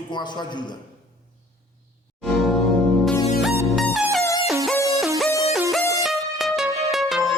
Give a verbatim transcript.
com a sua ajuda.